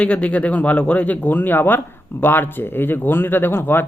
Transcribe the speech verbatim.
দিকে দিকে দেখুন ভালো করে, এই যে ঘূর্ণি আবার বাড়ছে, এই যে ঘূর্ণিটা দেখুন হওয়ার